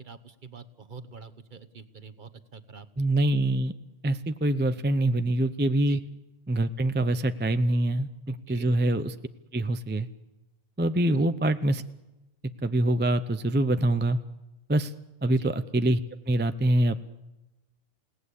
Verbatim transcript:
फिर आप उसके बाद बहुत बड़ा कुछ अचीव करें, बहुत अच्छा करा आपने? नहीं, ऐसी कोई गर्लफ्रेंड नहीं बनी क्योंकि अभी जी, गर्लफ्रेंड का वैसा टाइम नहीं है एक कि ओके, जो है उसकी फ्री हो सके। तो अभी वो पार्ट में से एक कभी होगा तो ज़रूर बताऊँगा। बस अभी तो जी, अकेले ही अपनी रातें हैं अब